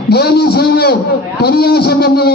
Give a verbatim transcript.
any சேவை பரியாசம்